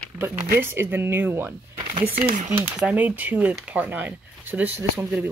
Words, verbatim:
but this is the new one. This is the, because I made two at part nine, so this this one's gonna be